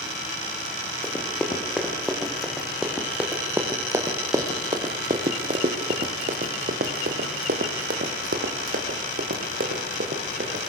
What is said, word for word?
(no speech)